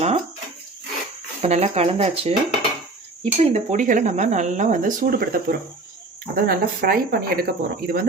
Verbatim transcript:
இப்போ நல்லா கலந்தாச்சு. இப்போ இந்த பொடிகளை நம்ம நல்லா வந்து சூடுபடுத்த போகிறோம், அதாவது நல்லா ஃப்ரை பண்ணி எடுக்க போகிறோம். இது வந்து